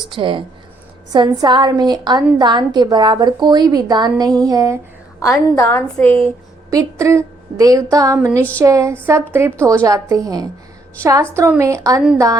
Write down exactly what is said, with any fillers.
है। संसार में अन्न दान के बराबर कोई भी दान नहीं है। अन्न दान से पितृ, देवता, मनुष्य सब तृप्त हो जाते हैं। शास्त्रों में अन्न दान